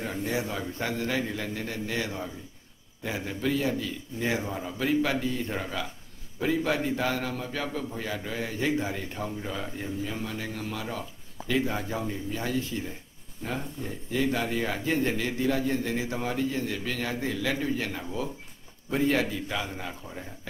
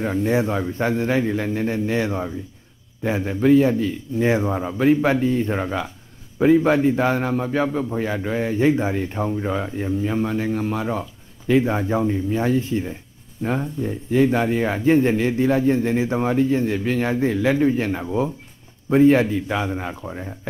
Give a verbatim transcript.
တော့နည်းသွားပြီစာစတိုက်တွေလည်းနည်းနည်းနည်းသွားပြီတဲ့ပရိယတ္တိနည်းသွားတော့ပရိပတ်တိဆိုတော့ကပရိပတ်တိသာသနာမပြောက်ပြဖို့ရအတွက်ရိတ်တာတွေထောင်းပြီးတော့မြန်မာနိုင်ငံမှာတော့ရိတ်တာအကြောင်းတွေအများကြီးရှိတယ်နော်ရိတ်တာတွေကကျင့်စဉ်တွေသီလကျင့်စဉ်တွေတမာတိကျင့်စဉ်ပညာသိလက်တွေ့ကျင့်တာကိုပရိယတ္တိသာသနာခေါ်တယ်